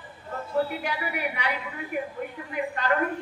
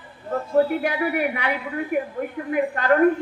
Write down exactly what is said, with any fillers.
প্রতিবেদনে নারী পুরুষের বৈষম্যের কারণে